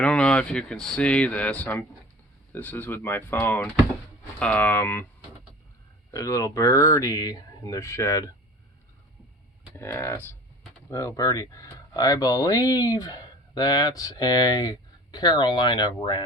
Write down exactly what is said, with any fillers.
I don't know if you can see this. I'm. This is with my phone. Um, there's a little birdie in the shed. Yes, little birdie. I believe that's a Carolina wren.